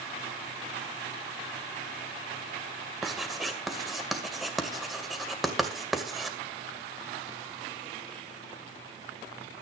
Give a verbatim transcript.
(no speech)